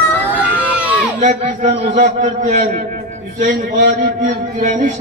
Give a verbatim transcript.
Millet bizden uzaktır diyen Hüseyin Gari bir direniş